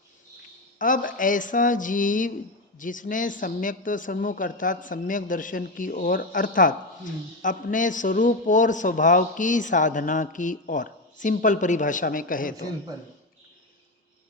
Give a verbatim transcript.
अब ऐसा जीव जिसने सम्यक तो सन्मुख अर्थात सम्यक दर्शन की ओर अर्थात अपने स्वरूप और स्वभाव की साधना की ओर, सिंपल परिभाषा में कहे तो